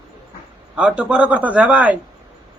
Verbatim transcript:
আর একটু পরে করতে যা ভাই।